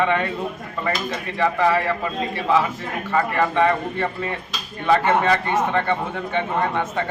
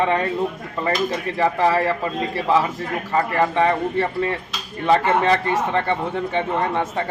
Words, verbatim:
है, लोग पलायन करके जाता है या पढ़ लिख के बाहर से जो खा के आता है वो भी अपने इलाके में आके इस तरह का भोजन का जो है नाश्ता